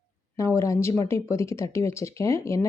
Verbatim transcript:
நான் ஒரு அஞ்சு மட்டும் இப்போதைக்கு தட்டி வச்சுருக்கேன். என்ன